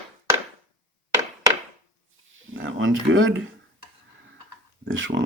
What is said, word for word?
That one's good. This one